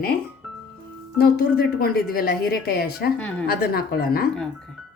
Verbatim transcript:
ನಾವು ತುರಿದಿಟ್ಕೊಂಡಿದ್ವಲ್ಲ ಹೀರೆಕಾಯಿ ಆಶ ಅದನ್ನ ಹಾಕೊಳ್ಳೋಣ.